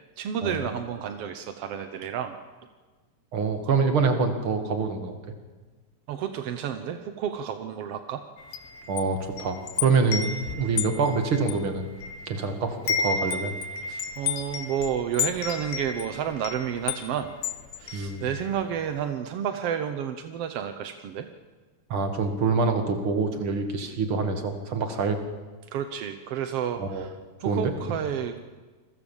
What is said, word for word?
친구들이랑 한 번 간 적 있어, 다른 애들이랑. 어, 그러면 이번에 한 번 더 가보는 건 어때? 어, 그것도 괜찮은데? 후쿠오카 가보는 걸로 할까? 어, 좋다. 그러면은 우리 몇 박 며칠 정도면은 괜찮을까? 후쿠오카 가려면? 어, 뭐, 여행이라는 게 뭐, 사람 나름이긴 하지만, 내 음. 생각엔 한 삼 박 사 일 정도면 충분하지 않을까 싶은데? 아, 좀 볼 만한 것도 보고 좀 여유 있게 쉬기도 하면서 삼 박 사 일. 그렇지. 그래서, 어, 좋은데? 음. 후쿠오카에